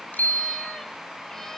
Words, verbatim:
(no speech)